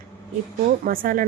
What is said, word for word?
இப்போது மசாலா